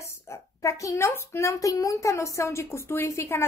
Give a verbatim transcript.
Pra quem não, não tem muita noção de costura e fica na